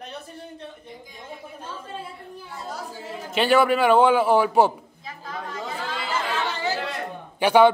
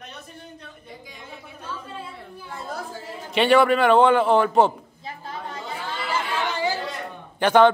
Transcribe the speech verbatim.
¿Quién llegó primero, vos o el Pop? Ya estaba. Ya estaba el